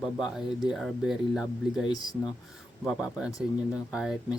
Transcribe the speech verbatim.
babae, they are very lovely guys, no. Mapapansin nyo na kahit may